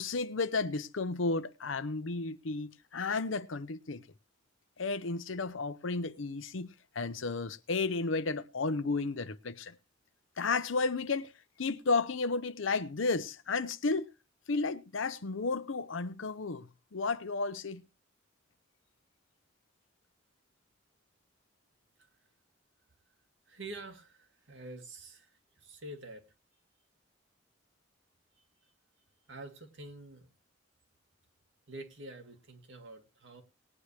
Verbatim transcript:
sit with a discomfort, ambiguity, and the country taken. It instead of offering the easy answers, it invited ongoing the reflection. That's why we can keep talking about it like this and still feel like there's more to uncover. What you all say? Yeah, as you say that, I also think lately I've been thinking about how